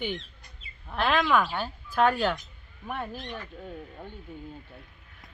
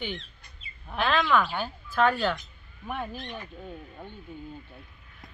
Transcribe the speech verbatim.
Tì Em à Chalia Mai ni ali de